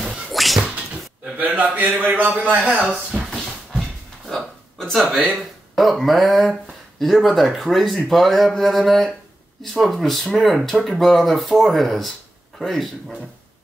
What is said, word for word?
There better not be anybody robbing my house. Oh, what's up, babe? Up, man. You hear about that crazy party happened the other night? These folks were smearing turkey blood on their foreheads. Crazy, man.